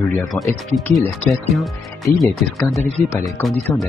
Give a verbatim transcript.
Nous lui avons expliqué la situation et il a été scandalisé par les conditions de